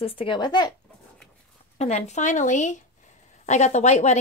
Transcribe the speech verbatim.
to go with it. And then finally, I got the White Wedding